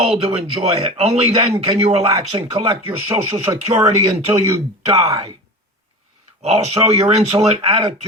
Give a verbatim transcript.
old to enjoy it. Only then can you relax and collect your Social Security until you die. Also, your insolent attitude